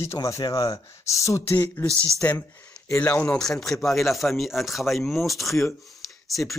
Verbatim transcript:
On va faire euh, sauter le système. Et là, on est en train de préparer la famille. Un travail monstrueux. C'est plus